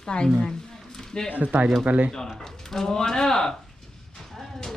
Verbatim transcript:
สไตล์เงินสไตล์เดียวกันเลยโอ้โหเด้อ